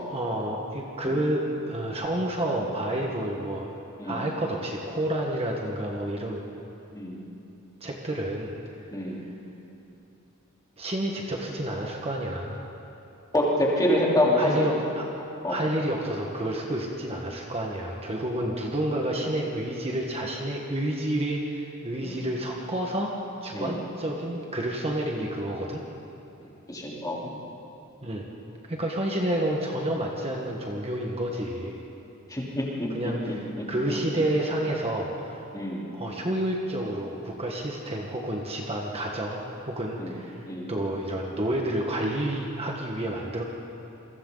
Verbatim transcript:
어 이 그 어 성서, 바이블 뭐 다 할 것 없이 코란이라든가 뭐 이런 책들은 신이 직접 쓰진 않았을 거 아니야. 뭐 대피를 했다고 할 일, 어. 할 일이 없어서 그걸 쓰고 있진 않았을 거 아니야. 결국은 누군가가 신의 의지를 자신의 의지를 의지를 섞어서 주관적인 글을 써내린 게 그거거든. 그치. 어. 음. 그러니까 현실에는 전혀 맞지 않는 종교인 거지. 그냥 그 시대 상에서 음. 어, 효율적으로 국가 시스템 혹은 집안 가정 혹은 음. 또 이런 노예들을 관리하기 위해 만들었